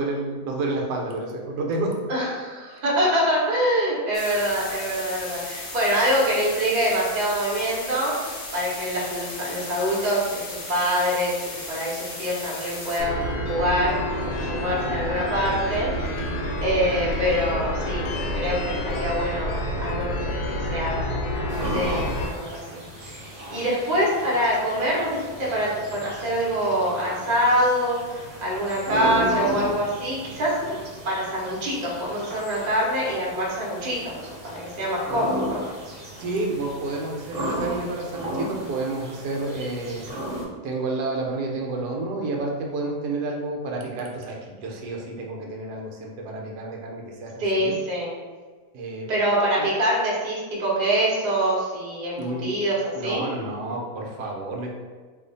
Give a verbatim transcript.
Nos duele la espalda, parece. ¿Otro tema? Es verdad, es verdad. Bueno, algo que le implica demasiado movimiento para que los, los adultos, sus padres, para que sus tíos también puedan jugar, sumarse en alguna parte. Eh, pero sí, creo que estaría bueno algo que sea de... Y después para comer, para, para hacer algo asado, alguna carne o algo así, quizás para sanguchitos, podemos hacer una carne y armar sanguchitos, para que sea más cómodo. Sí, podemos hacer para sanguchitos, podemos hacer, eh, tengo al lado de la parrilla, tengo el horno y aparte podemos tener algo para picar, o sea, yo sí o sí tengo que tener algo siempre para picar de carne que sea así. Sí, sí. Eh, Pero para picar decís tipo quesos y embutidos así. No, no, no, por favor.